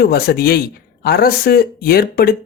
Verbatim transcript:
வசதியை அரசு ஏற்படுத்தி